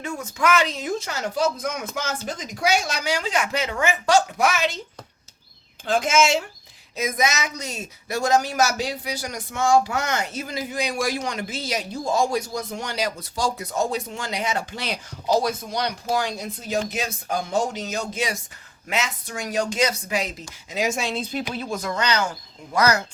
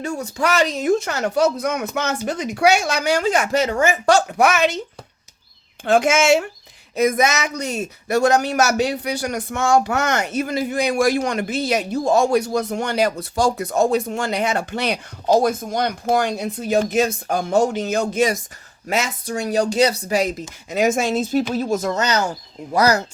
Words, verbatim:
do was party and you trying to focus on responsibility. Craig, like, man, we got to pay the rent. Fuck the party. Okay? Exactly. That's what I mean by big fish in a small pond. Even if you ain't where you want to be yet, you always was the one that was focused. Always the one that had a plan. Always the one pouring into your gifts, uh, molding your gifts, mastering your gifts, baby. And they're saying these people you was around weren't.